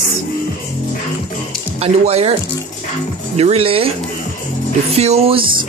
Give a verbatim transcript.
and the wire, the relay, the fuse,